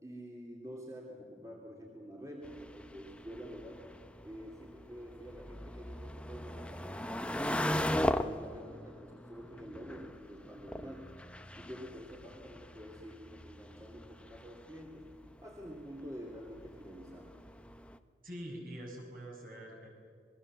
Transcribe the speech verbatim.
y no sea como comprar, por ejemplo, una réplica, porque yo la verdad eh, siempre puedo decir a la gente que y yo creo que esta parte no puedo decir que nos encontramos un poco más a los clientes hasta el punto de realmente finalizar. Sí, y eso puede ser